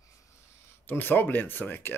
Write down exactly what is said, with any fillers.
De sa väl inte så mycket.